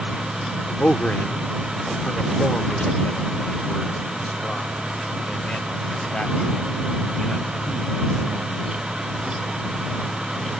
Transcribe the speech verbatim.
over him. For the form is just like words describe the man of his stature.